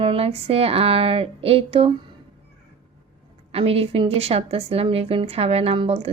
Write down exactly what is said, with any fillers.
ভালো লাগছে। আর এই তো আমি রিফিনকে সাধতেছিলাম, রিফিন খাবে নাম বলতে